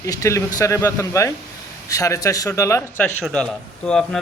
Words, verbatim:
Still মিক্সারের বেতন ভাই সাড়ে চারশো ডলার চারশো ডলার। তো আপনার